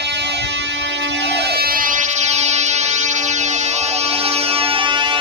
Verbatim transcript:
(no speech)